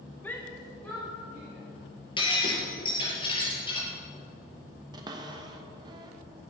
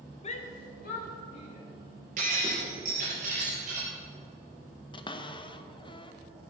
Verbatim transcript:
(no speech)